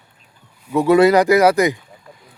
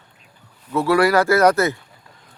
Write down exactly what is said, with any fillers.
Guguluhin natin natin.